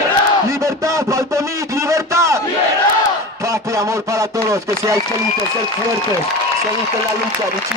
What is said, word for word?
Libertad, Valdomir, libertad. Paz y amor para todos, que seáis felices, ser fuertes, seguid en la lucha.